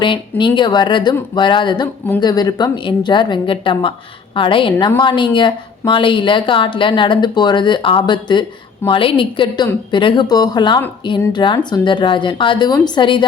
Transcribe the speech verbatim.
நீங்க வர்றதும் வராததும் உங்க விருப்பம் என்றார் வெங்கட்டம்மா. அட என்னம்மா நீங்க, மலையில காட்டில் நடந்து போறது ஆபத்து, மழை நிற்கட்டும் பிறகு போகலாம் என்றான் சுந்தர்ராஜன். அதுவும் சரிதான்